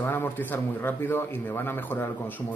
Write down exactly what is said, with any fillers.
van a amortizar muy rápido y me van a mejorar el consumo